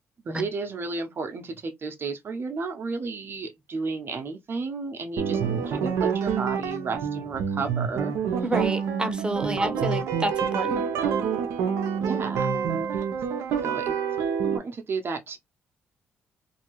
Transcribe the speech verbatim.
But it is really important to take those days where you're not really doing anything and you just kind of let your body rest and recover. Right, absolutely, I feel like that's important. Yeah. So it's important to do that